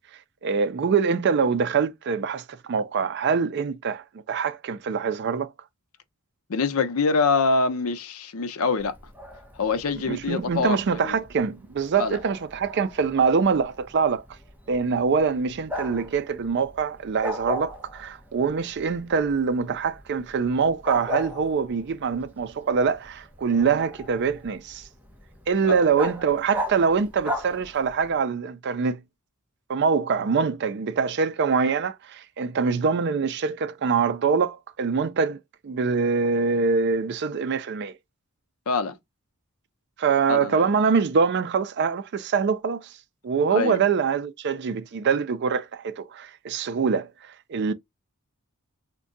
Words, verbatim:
آه، جوجل، انت لو دخلت بحثت في موقع، هل انت متحكم في اللي هيظهر لك؟ بنسبة كبيرة. مش مش قوي، لا. هو شات جي بي مش تي م... انت تطور مش فاهمني. متحكم لا بالظبط، انت لا. مش متحكم في المعلومة اللي هتطلع لك. لان اولا مش انت اللي كاتب الموقع اللي هيظهر لك، ومش انت اللي متحكم في الموقع هل هو بيجيب معلومات موثوقة ولا لا. كلها كتابات ناس. الا لو انت، حتى لو انت بتسرش على حاجة على الانترنت في موقع منتج بتاع شركة معينة، انت مش ضامن ان الشركة تكون عارضالك المنتج ب- بصدق مية في المية. فعلا فعلا فطالما انا مش ضامن، خلاص اروح للسهل وخلاص. وهو ده ايوه. اللي عايزه تشات جي بي تي، ده اللي بيجرك ناحيته، السهولة.